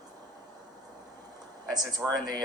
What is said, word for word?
And since we're in the